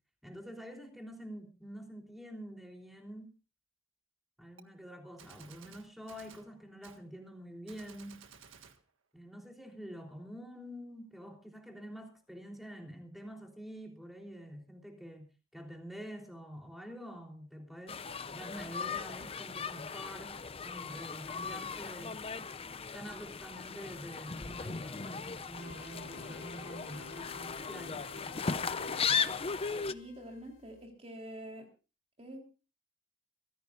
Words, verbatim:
Entonces hay veces que no se, no se entiende bien alguna que otra cosa, o por lo menos yo hay cosas que no las entiendo muy bien. Eh, no sé si es lo común, que vos quizás que tenés más experiencia en, en temas así, por ahí de gente que, que atendés o, o algo, te podés dar una idea de esto un poco mejor, eh, de cambiarse tan abruptamente de un país como el que Sí, totalmente. Es que es